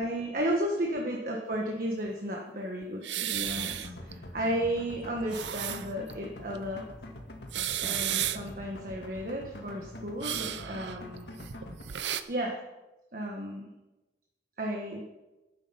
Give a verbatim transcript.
I, I also speak a bit of Portuguese, but it's not very good, to be honest. I understand it a lot, and sometimes I read it for school, but um, yeah, um, I